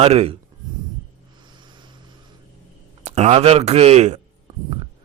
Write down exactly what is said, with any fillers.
ஆறு. அதற்கு